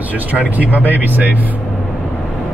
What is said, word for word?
Just trying to keep my baby safe.